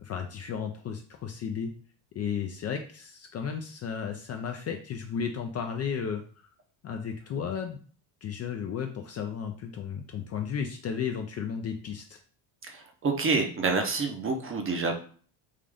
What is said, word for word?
enfin différents proc procédés et c'est vrai que c quand même ça ça m'affecte et je voulais t'en parler, heu, avec toi. Déjà, je ouais, pour savoir un peu ton ton point de vue et si tu avais éventuellement des pistes. OK, bah, merci beaucoup déjà